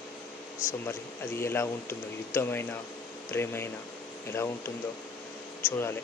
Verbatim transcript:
So మరి అది ఎలా ఉంటుందో, యుద్ధమైనా ప్రేమైనా ఎలా ఉంటుందో చూడాలి.